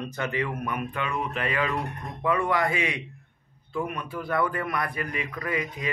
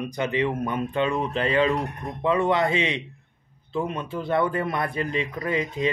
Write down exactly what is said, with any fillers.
आमचा देव ममताळू दयाळू कृपाळू आहे. तो म्हणतो जाऊ दे माझे लेकरं आहेत हे